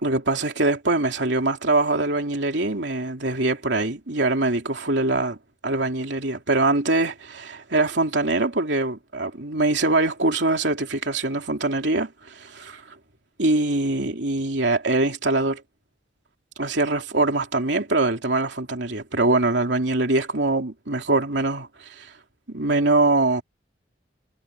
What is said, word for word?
Lo que pasa es que después me salió más trabajo de albañilería y me desvié por ahí. Y ahora me dedico full a la albañilería. Pero antes era fontanero porque ah, me hice varios cursos de certificación de fontanería y, y eh, era instalador. Hacía reformas también, pero del tema de la fontanería. Pero bueno, la albañilería es como mejor, menos, menos.